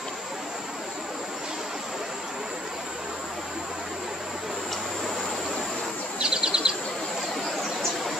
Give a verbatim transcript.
(no speech)